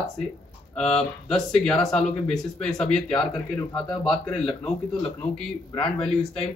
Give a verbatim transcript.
से दस से ग्यारह सालों के बेसिस पे सब ये तैयार करके उठाता है। बात करें लखनऊ की, तो लखनऊ की ब्रांड वैल्यू इस टाइम